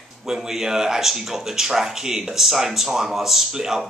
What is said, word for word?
when we uh, actually got the track in. At the same time, I split up